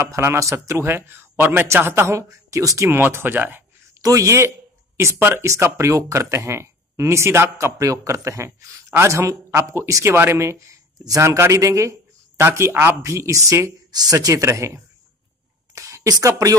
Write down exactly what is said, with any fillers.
फलाना शत्रु है और मैं चाहता हूं कि उसकी मौत हो जाए, तो ये इस पर इसका प्रयोग करते हैं, निषेधाज्ञा का प्रयोग करते हैं। आज हम आपको इसके बारे में जानकारी देंगे ताकि आप भी इससे सचेत रहें। इसका प्रयोग